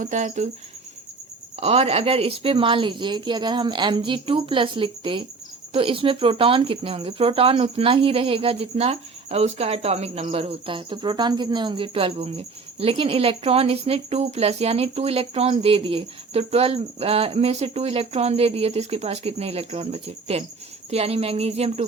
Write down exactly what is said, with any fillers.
होता है। तो और अगर इस पे मान लीजिए कि अगर हम एम जी टू प्लस लिखते तो इसमें प्रोटॉन कितने होंगे, प्रोटॉन उतना ही रहेगा जितना उसका एटॉमिक नंबर होता है, तो प्रोटॉन कितने होंगे, ट्वेल्व होंगे। लेकिन इलेक्ट्रॉन इसने टू प्लस यानी टू इलेक्ट्रॉन दे दिए, तो ट्वेल्व में से टू इलेक्ट्रॉन दे दिए तो इसके पास कितने इलेक्ट्रॉन बचे, टेन। तो यानी मैग्नीशियम टू